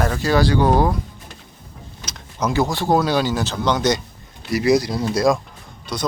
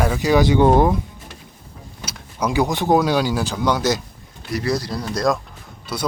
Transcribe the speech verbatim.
이렇게 해가지고 광교 호수공원에 있는 전망대 리뷰해 드렸는데요.